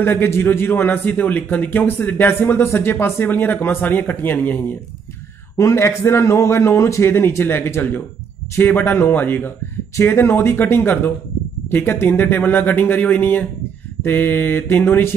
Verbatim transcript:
अगे zero zero आना सी ते लिखण दी, क्योंकि डेसिमल तो सज्जे पासे वाली रकमां सारियां कट्टियां नहीं है। हुण एक्स दे नाल नौ होगा, नौ नूं छे दे नीचे लैके चल जाओ, छे बटा नौ आ जाएगा। छे ते नौ की कटिंग कर दो, ठीक है, तीन दे टेबल नाल कटिंग करी हुई नहीं है, तो तीन दूनी